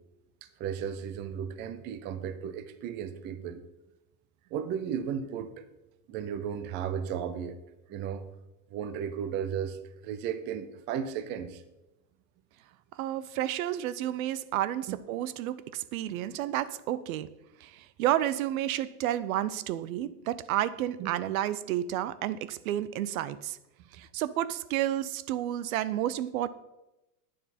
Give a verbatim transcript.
Freshers' resumes look empty compared to experienced people. What do you even put when you don't have a job yet? You know, won't recruiter just reject in five seconds? Uh, freshers' resumes aren't supposed to look experienced, and that's okay. Your resume should tell one story that I can analyze data and explain insights. So put skills, tools, and most important